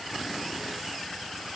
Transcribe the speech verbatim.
(no speech)